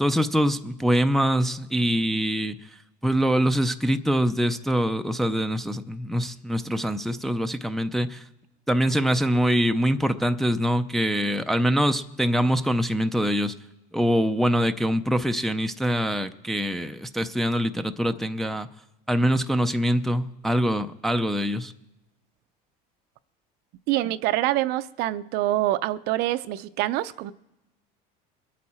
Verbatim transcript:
todos estos poemas y pues lo- los escritos de esto, o sea, de nuestros, nos- nuestros ancestros, básicamente, también se me hacen muy, muy importantes, ¿no? Que al menos tengamos conocimiento de ellos. O bueno, de que un profesionista que está estudiando literatura tenga al menos conocimiento, algo, algo de ellos. Sí, en mi carrera vemos tanto autores mexicanos como